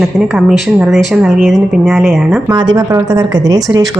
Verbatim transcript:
ത്തിന് കമ്മീഷൻ നിർദ്ദേശം നൽകിയതിന് പിന്നാലെയാണ് മാധ്യമപ്രവർത്തകർക്കെതിരെ സുരേഷ്